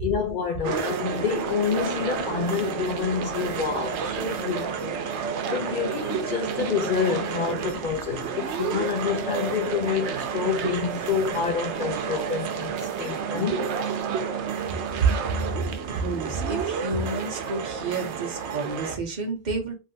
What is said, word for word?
in a water and they only see the final human and say, wow, beautiful. It really teaches the result, not the process. If human understand it, they will stop being so hard on themselves and stay humble. If humans could hear this conversation, they would